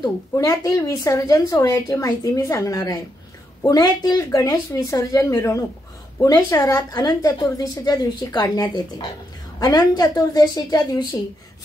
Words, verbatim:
पुण्यातील विसर्जन सोहळ्याची माहिती मी सांगणार आहे। पुण्यातील गणेश विसर्जन मिरवणूक पुणे शहरात अनंत चतुर्दशीच्या दिवशी काढण्यात येते। अनंत चतुर्दशीच्या दिवशी